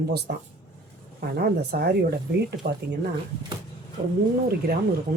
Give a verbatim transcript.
Combos தான். ஆனால் அந்த சாரியோட வெயிட் பார்த்திங்கன்னா ஒரு முந்நூறு கிராம் இருக்கும்.